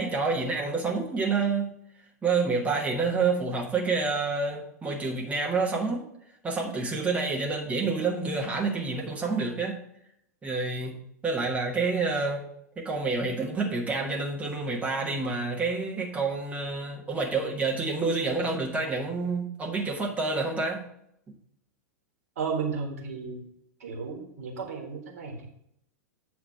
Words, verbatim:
cho gì nó ăn nó sống với nó, nó miền Tây thì nó phù hợp với cái uh, môi trường Việt Nam, nó sống nó sống từ xưa tới nay cho nên dễ nuôi lắm, đưa thả nó cái gì nó cũng sống được á. Rồi với lại là cái uh, cái con mèo thì tôi cũng thích mèo cam cho nên tôi nuôi mèo ta đi, mà cái cái con uh... ủa mà chỗ giờ tôi nhận nuôi tôi nhận ở đâu được ta, nhận ông biết chỗ foster là không ta? Ờ bình thường thì kiểu những con mèo như thế này